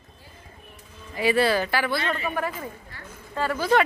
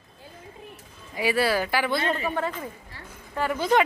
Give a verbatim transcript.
ಇದು ಟರ್ಬೂಜ್ ಹೊಡ್ಕೊಂಬರಕ್ರಿ ಟರ್ಬೂಜ್